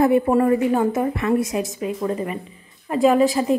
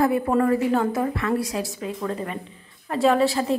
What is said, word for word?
ভাবে পনেরো দিন অন্তর ফাঙ্গিসাইড স্প্রে করে দেবেন। আর জলের সাথে